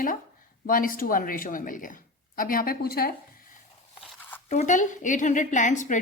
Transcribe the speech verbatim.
मिला, one is to one ratio में मिल गया। अब यहाँ पे पूछा है टोटल एट हंड्रेड प्लांट्स